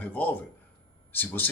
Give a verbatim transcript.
revólver. Se você